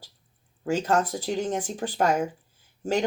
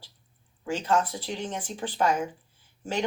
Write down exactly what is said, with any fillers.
Reconstituting as he perspired, he made